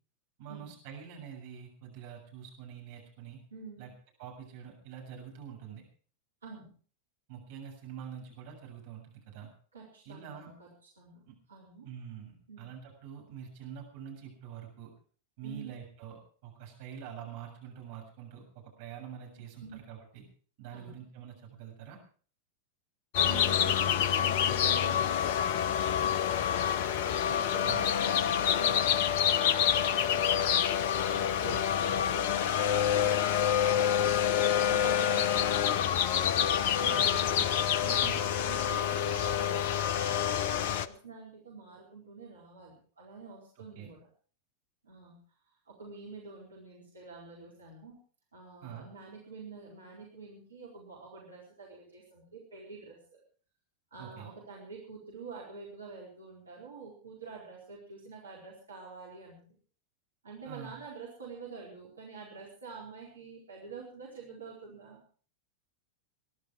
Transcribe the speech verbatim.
మనం హ్మ్. స్టైల్ అనేది కొద్దిగా చూసుకొని, నేర్చుకొని హ్మ్. లేకపోతే కాపీ చేయడం ఇలా జరుగుతూ ఉంటుంది. అవును. ముఖ్యంగా సినిమాల నుంచి కూడా జరుగుతూ ఉంటుంది కదా! ఇలా ఖచ్చితంగా. ఖచ్చితంగా. హ్మ్. అవును. హ్మ్. హ్మ్. అలాంటప్పుడు మీరు చిన్నప్పటి నుంచి ఇప్పటి వరకు మీ హ్మ్. లైఫ్‌లో ఒక స్టైల్ అలా మార్చుకుంటూ, మార్చుకుంటూ ఒక ప్రయాణం అనేది చేసుంటారు కాబట్టి దాని అవును. గురించి ఏమన్నా చెప్పగలుగుతారా? పర్సనాలిటీతో మారుకుంటూనే రావాలి. అలానే వస్తుంది ఓకే. గూడా. ఆ! ఒక మీమ్ ఏదో ఉంటుంది ఇన్‌స్టాగ్రామ్‌లో జూసాను. ఆ! ఆహ్, మానిక్విన్ మానిక్విన్‌కి ఒక బా ఒక డ్రెస్ తగిలిచ్చేసుంటది. పెళ్లి డ్రెస్. ఆహ్, ఓకే. ఒక తండ్రి, కూతురు అటువైపుగా వెళ్తూ ఉంటారు. కూతురు ఆ డ్రెస్ వైపు చూసి నాకు ఆ డ్రెస్ కావాలి అంటది. అంటే వాళ్ళ ఆ! నాన్న ఆ డ్రెస్ కొనివ్వగలడు. కానీ ఆ డ్రెస్ ఆ అమ్మాయికి పెద్దదవుతుందా? చిన్నదవుతుందా?